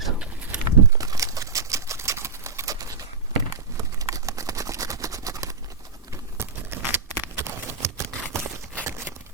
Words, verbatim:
(no speech)